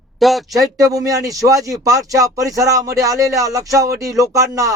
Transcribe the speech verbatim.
तर चैत्यभूमी आणि शिवाजी पार्कच्या परिसरामध्ये आलेल्या लक्षावधी लोकांना